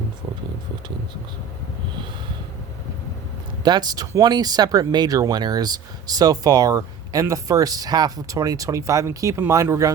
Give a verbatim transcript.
fourteen, fifteen, sixteen. That's twenty separate major winners so far in the first half of twenty twenty-five. And keep in mind, we're going